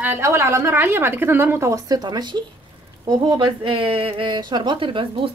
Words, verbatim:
الاول على نار عاليه، بعد كده نار متوسطه ماشي. وهو بز... شربات البسبوسه